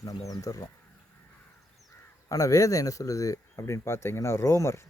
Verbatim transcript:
நம்ம வந்துடுறோம். ஆனால் வேதம் என்ன சொல்லுது அப்படின்னு பார்த்தீங்கன்னா, ரோமர்